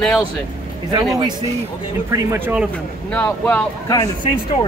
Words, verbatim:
nails it. Is that anyway. What we see in pretty much all of them? No, well... Kind of, same story.